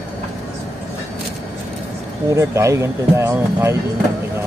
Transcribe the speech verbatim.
पूरे ढाई घंटे जाए हमें ढाई तीन घंटे जाए